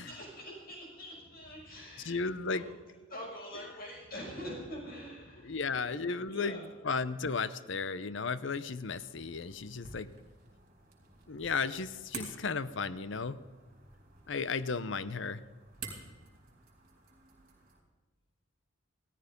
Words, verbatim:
She was like, yeah, she was like fun to watch there. You know, I feel like she's messy and she's just like, yeah, she's she's kind of fun. You know, I I don't mind her.